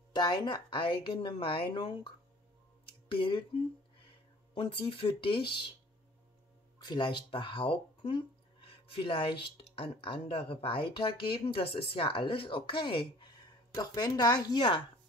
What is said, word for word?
deine eigene Meinung bilden und sie für dich vielleicht behaupten, vielleicht an andere weitergeben. Das ist ja alles okay. Doch wenn da hier